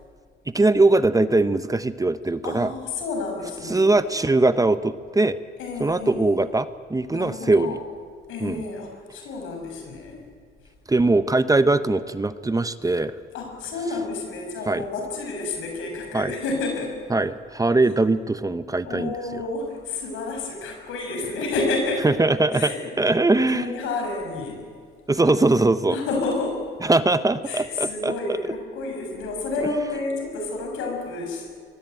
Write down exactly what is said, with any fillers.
いきなり大型大体難しいって言われてるから、ああ、そうなんで普通すね。は中型を取って、えその後大え、型に行くのがなるほセオリど。ー。うん。ええ、あ、そうなんですね。で、もう解体バイクも決まってまして、あ、そうなんですね。じゃあはい、もうバッチリですね、計はい、画。はい、ハーレー・ダビッドソンを買いたいんですよ。おー、素晴らしい。かっこいいですね。いきなりハーレーに。そうそうそうそう。すごいかっこいいですね。でもそれ乗ってちょっとソロキャンプし